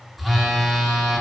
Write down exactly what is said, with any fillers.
(no speech)